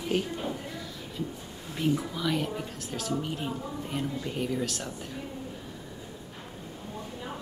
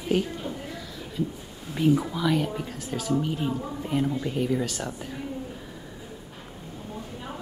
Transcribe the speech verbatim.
happy. I'm being quiet because there's a meeting of animal behaviorists out there.